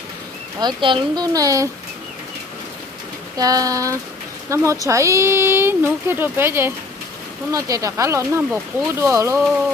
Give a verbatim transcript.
ở cha luôn đó nè cha năm họ cháy nấu cái đồ bé vậy nó chạy cả cá lon năm bột cú đùa luôn.